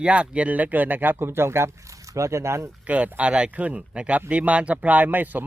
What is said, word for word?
ยากเย็นเหลือเกินนะครับคุณผู้ชมครับเพราะฉะนั้นเกิดอะไรขึ้นนะครับดีมานด์ซัพพลายไม่สม